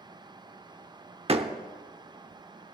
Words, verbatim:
(no speech)